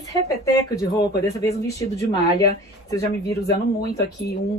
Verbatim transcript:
Repeteco de roupa, dessa vez um vestido de malha. Vocês já me viram usando muito aqui um